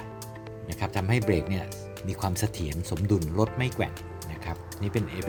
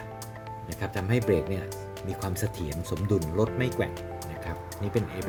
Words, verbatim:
นะครับทำให้เบรกเนี่ยมีความเสถียรสมดุลรถไม่แกว่งนะครับนี่เป็น